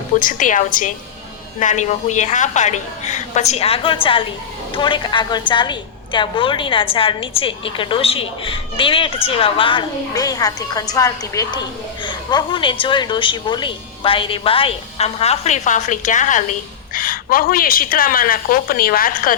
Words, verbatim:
પૂછતી આવજે. નાની વહુએ હા પાડી. પછી આગળ ચાલી. થોડેક આગળ ચાલી ત્યાં બોરડીના ઝાડ નીચે એક ડોશી દિવેટ જેવા વાળ બે હાથે ખંજવાળતી બેઠી. વહુને જોઈ ડોશી બોલી, બાઈ રે બાઈ, આમ હાફળી ફાફળી ક્યાં હાલી? વહુએ શીતળામાના કોપની વાત કરી.